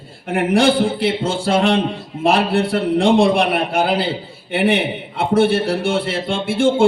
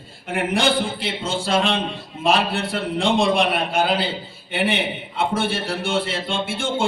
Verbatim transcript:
અને ન છૂટકે પ્રોત્સાહન માર્ગદર્શન ન મળવાના કારણે એને આપણો જે ધંધો છે અથવા બીજો કોઈ